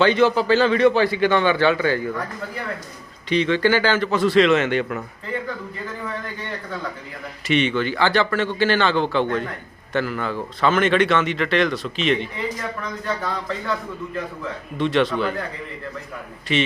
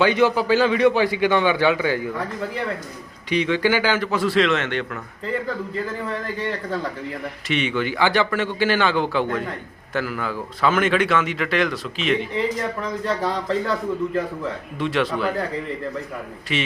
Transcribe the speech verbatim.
ਬਾਈ ਜੋ ਆਪਾਂ ਪਹਿਲਾਂ ਵੀਡੀਓ ਪਾਈ ਸੀ ਕਿਦਾਂ ਦਾ ਰਿਜ਼ਲਟ ਰਿਹਾ ਜੀ ਉਹਦਾ? ਹਾਂਜੀ ਵਧੀਆ ਬੈਠਾ ਜੀ। ਠੀਕ ਹੋ। ਕਿੰਨੇ ਟਾਈਮ 'ਚ ਪਸ਼ੂ ਸੇਲ ਹੋ ਜਾਂਦੇ ਆਪਣਾ? ਕਈ ਵਾਰ ਤਾਂ ਦੂਜੇ ਦਿਨ ਹੀ ਹੋ ਜਾਂਦੇ, ਕਿ ਇੱਕ ਦਿਨ ਲੱਗ ਵੀ ਜਾਂਦਾ। ਠੀਕ ਹੋ ਜੀ। ਅੱਜ ਆਪਣੇ ਕੋਲ ਕਿੰਨੇ ਨਾਗ ਵਿਕਾਊ ਆ ਜੀ? ਤਿੰਨ ਨਾਗ। ਸਾਹਮਣੇ ਖੜੀ ਗਾਂ ਦੀ ਡਿਟੇਲ ਦੱਸੋ ਕੀ ਹੈ ਜੀ? ਇਹ ਜੀ ਆਪਣਾ ਦੂਜਾ ਗਾਂ ਪਹਿਲਾ ਸੂਆ, ਦੂਜਾ ਸੂਆ ਹੈ। ਦੂਜਾ ਸੂਆ ਹੈ। ਠੀਕ।